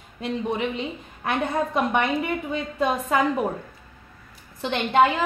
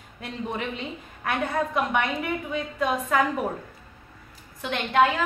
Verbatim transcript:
in Borivali, and I have combined it with uh, Sunboard. So the entire